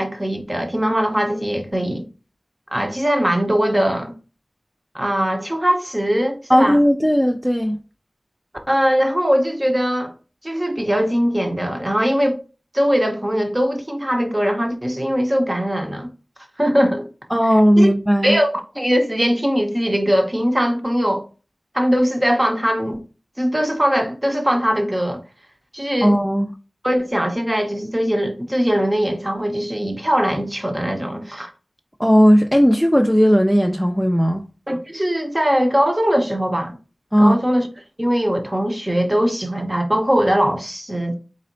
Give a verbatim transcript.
还可以的。听妈妈的话，这些也可以啊，其实还蛮多的啊，青花瓷是哦，吧？对对对，嗯，然后我就觉得就是比较经典的，然后因为周围的朋友都听他的歌，然后就是因为受感染了。哦，明白。没有空余的时间听你自己的歌，平常朋友他们都是在放他们，就都是放在都是放他的歌，就是哦，我讲现在就是周杰伦周杰伦的演唱会就是一票难求的那种。哦，是，哎，你去过周杰伦的演唱会吗？就是在高中的时候吧，高啊，中的时候，因为我同学都喜欢他，包括我的老师，